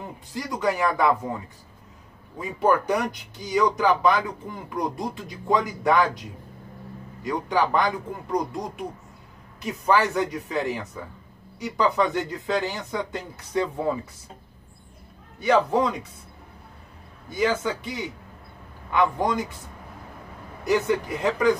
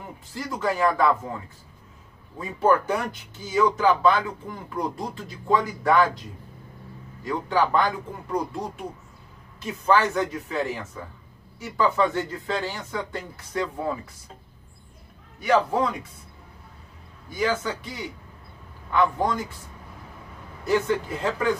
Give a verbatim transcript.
Não preciso ganhar da Avonix. O importante é que eu trabalho com um produto de qualidade. Eu trabalho com um produto que faz a diferença. E para fazer diferença tem que ser Vonix. E a Vonix, e essa aqui, a Vonix, esse aqui representa